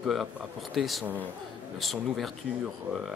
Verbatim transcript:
peut apporter son, son ouverture